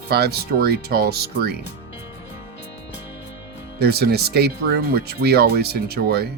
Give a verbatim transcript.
five-story tall screen. There's an escape room, which we always enjoy.